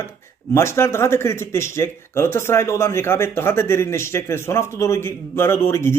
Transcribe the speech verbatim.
maçlar daha da kritikleşecek. Galatasaray'la olan rekabet daha da derinleşecek ve son haftalara doğru gidecek.